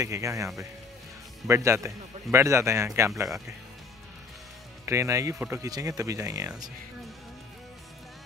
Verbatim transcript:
देखिए क्या यहाँ पे बैठ जाते हैं बैठ जाते हैं यहाँ कैंप लगा के। ट्रेन आएगी, फ़ोटो खींचेंगे तभी जाएंगे यहाँ से।